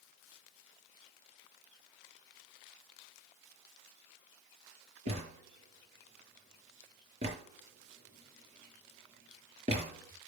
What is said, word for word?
(no speech)